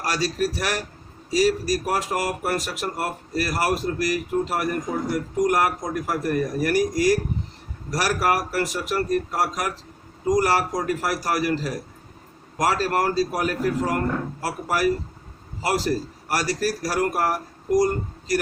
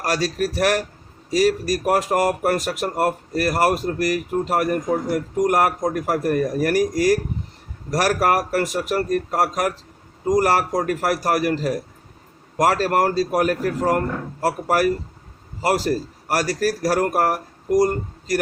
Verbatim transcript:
अधिकृत है। If the cost of construction of a house rupees two thousand to lakh forty five thousand, यानी एक घर का कंस्ट्रक्शन की का खर्च to lakh forty five thousand है। What amount the collected from occupied houses, अधिकृत घरों का कुल